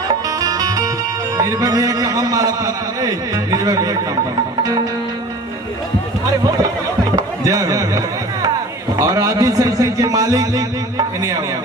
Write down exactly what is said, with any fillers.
निर्भय भैया के हम मारा पाना ए निर्भय भैया काम पाना अरे हो जय और आदि संस्था के मालिक इन्हें